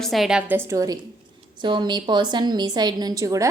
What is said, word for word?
Side of the story. So me person me side నుంచి కూడా